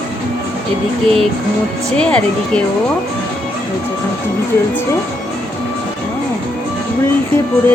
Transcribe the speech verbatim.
এদিকে ঘুমোচ্ছে আর এদিকে ও টিভি চলছে, হ্যাঁ ঘুমিয়ে পড়ে